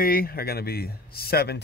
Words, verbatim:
are going to be seventeen.